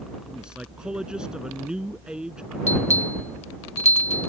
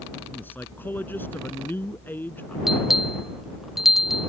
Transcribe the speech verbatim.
The psychologist of a new age underworld.